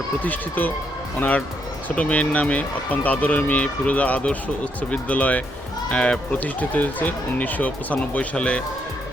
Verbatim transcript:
প্রতিষ্ঠিত ওনার ছোটো মেয়ের নামে অত্যন্ত আদরের মেয়ে ফিরোজা আদর্শ উচ্চ বিদ্যালয় প্রতিষ্ঠিত হয়েছে উনিশশো পঁচানব্বই সালে।